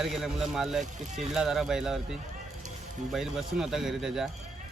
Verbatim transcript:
गेल्यामुळे मालक चिडला जरा बैलावरती. बैल बसून होता घरी त्याच्या,